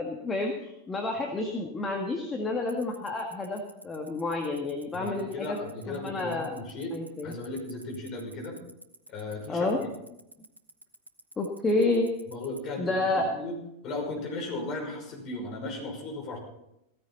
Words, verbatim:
فاهم؟ ما بحب مش ما عنديش ان انا لازم احقق هدف معين، يعني بعمل الحاجه لما انا مشيت. عايز اقول لك نزلت مشيت قبل كده اه اوكي ده لا كنت ماشي والله ما حسيت بيهم، انا ماشي مبسوط وفرحان.